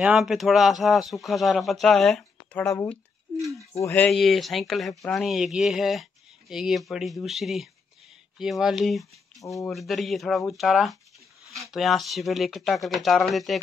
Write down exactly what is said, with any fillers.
यहाँ पे थोड़ा सा सूखा सारा बचा है, थोड़ा बहुत वो है। ये साइकिल है पुरानी, एक ये है, एक ये पड़ी दूसरी ये वाली, और इधर ये थोड़ा बहुत चारा। तो यहाँ से पहले इकट्ठा करके चारा लेते हैं।